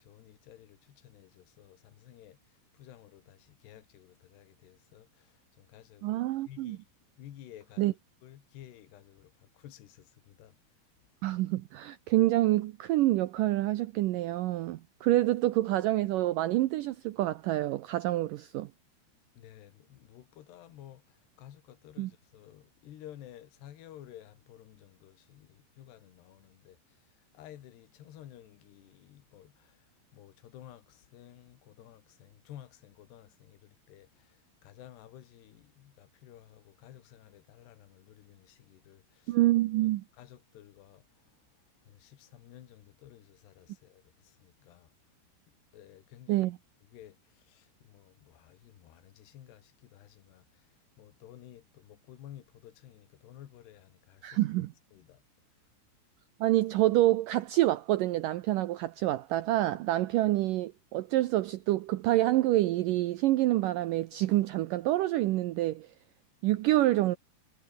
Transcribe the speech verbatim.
좋은 일자리를 추천해줘서 삼성의 부장으로 다시 계약직으로 들어가게 되어서 좀 가족을 아, 위기 위기의 네. 가족을 기회의 가족으로 바꿀 수 있었습니다. 굉장히 큰 역할을 하셨겠네요. 그래도 또 그 과정에서 많이 힘드셨을 것 같아요. 가정으로서. 네, 무엇보다 뭐 가족과 음. 떨어져서 일 년에 사 개월에 한 보름 정도씩 휴가는 나오는데 아이들이 청소년기 뭐, 뭐 초등학생, 고등학생, 중학생, 고등학생 이럴 때 가장 아버지가 필요하고 가족 생활의 단란함을 누리는 시기를 음, 가족들과 한 십삼 년 정도 떨어져 살았어야 했으니까 예, 굉장히 네. 그게 뭐, 뭐 아, 이게 뭐 하는 짓인가 싶기도 하지만 뭐 돈이 또 목구멍이 포도청이니까 돈을 벌어야 하니까 할 수밖에 없습니다. 아니, 저도 같이 왔거든요. 남편하고 같이 왔다가 남편이 어쩔 수 없이 또 급하게 한국에 일이 생기는 바람에 지금 잠깐 떨어져 있는데 육 개월 정도